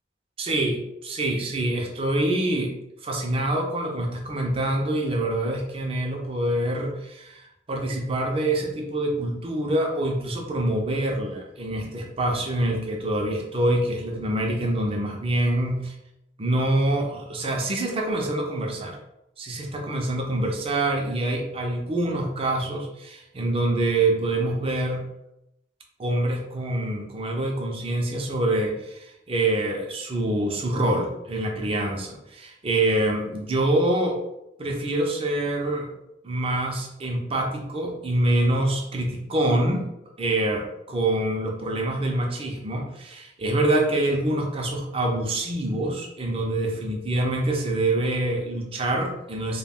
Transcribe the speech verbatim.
Sí, sí, sí, estoy fascinado con lo que me estás comentando y la verdad es que anhelo poder participar de ese tipo de cultura o incluso promoverla en este espacio en el que todavía estoy, que es Latinoamérica, en donde más bien no, o sea, sí se está comenzando a conversar, sí se está comenzando a conversar y hay algunos casos en donde podemos ver hombres con, con algo de conciencia sobre eh, su, su rol en la crianza. Eh, yo prefiero ser más empático y menos criticón eh, con los problemas del machismo. Es verdad que hay algunos casos abusivos en donde definitivamente se debe luchar, en donde